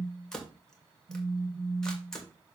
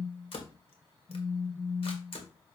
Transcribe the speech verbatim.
(no speech)